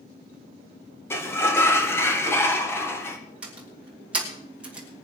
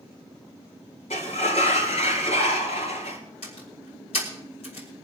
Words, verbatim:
(no speech)